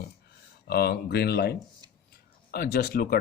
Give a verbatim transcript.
uh, green line. Uh, just look at